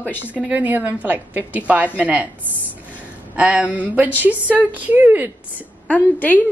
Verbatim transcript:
but she's gonna go in the oven for like fifty-five minutes. Um, but she's so cute and dangerous.